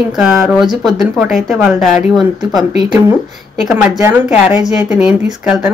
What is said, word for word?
ఇంకా రోజు పొద్దున పూట అయితే వాళ్ళ డాడీ వంతు పంపించటము. ఇక మధ్యాహ్నం క్యారేజీ అయితే నేను తీసుకెళ్తాను.